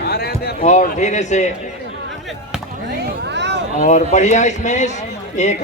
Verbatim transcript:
और धीरे से और बढ़िया स्मैश एक